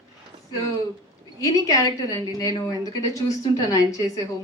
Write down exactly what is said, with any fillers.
so ఈయన character అండి నేను ఎందుకంటే చూస్తుంటాను ఆయన చేసే హోమ్